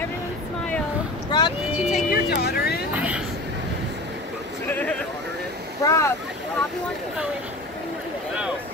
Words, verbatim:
Everyone smile. Rob, did you take your daughter in? Rob, Poppy wants to go in. No.